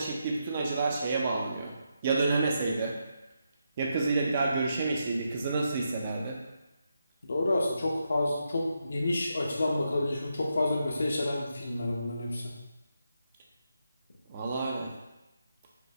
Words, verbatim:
çektiği bütün acılar şeye bağlanıyor. Ya dönemeseydi, ya kızıyla bir daha görüşemeseydi, kızı nasıl hissederdi? Doğru aslında, çok fazla, çok geniş açıdan bakılabilir. Çok fazla mesaj işlenen filmler bunların hepsi. Vallahi öyle.